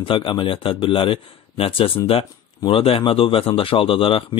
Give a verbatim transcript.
İstintaq əməliyyat tədbirləri nəticəsində Murad Əhmədov vətəndaşı aldadaraq